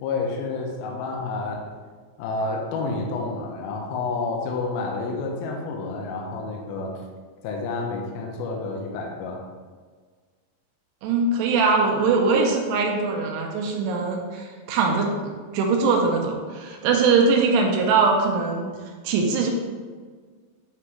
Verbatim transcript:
我也是想办法呃动一动嘛，然后就买了一个健腹轮，然后那个在家每天做个一百个。嗯，可以啊，我我也我也是不爱运动的人啊，就是能躺着绝不坐着那种。但是最近感觉到可能体质